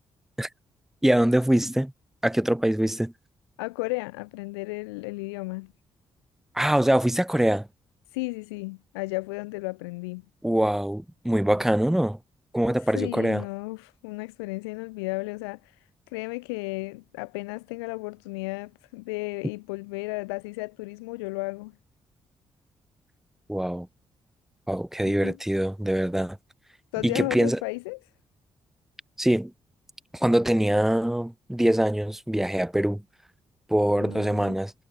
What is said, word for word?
¿Y a dónde fuiste? ¿A qué otro país fuiste? A Corea, a aprender el, el idioma. Ah, o sea, fuiste a Corea. Sí, sí, sí, allá fue donde lo aprendí. Wow, muy bacano, ¿no? ¿Cómo te pareció Sí, Corea? no, uf, una experiencia inolvidable. O sea, créeme que apenas tenga la oportunidad de y volver a, así sea turismo, yo lo hago. Wow, wow, qué divertido, de verdad. ¿Tú has ¿Y qué viajado a otros piensas? países? Sí, cuando tenía diez años viajé a Perú por dos semanas.